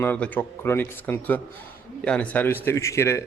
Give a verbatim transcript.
Bunlar da çok kronik sıkıntı. Yani serviste üç kere